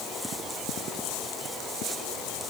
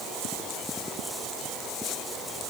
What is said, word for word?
(no speech)